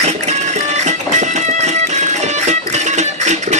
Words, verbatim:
(no speech)